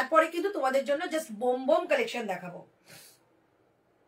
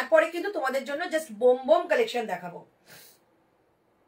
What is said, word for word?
তারপরে কিন্তু তোমাদের জন্য জাস্ট বোম বোম কালেকশন দেখাবো।